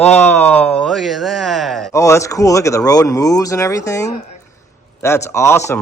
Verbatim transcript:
Oh, look at that. Oh, that's cool. Look at the road moves and everything. That's awesome.